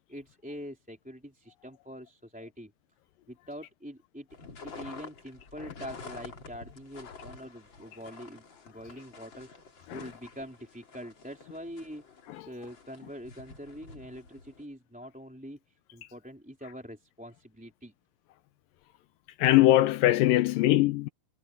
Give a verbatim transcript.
It's a security system for society. Without it, it, it even simple tasks like charging your phone or boiling, boiling water will become difficult. That's why uh, conver- conserving electricity is not only important; is our responsibility. And what fascinates me